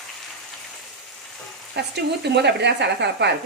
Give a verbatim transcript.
First ஊற்றும் போது அப்படி தான் சலசலப்பாக இருக்கும்.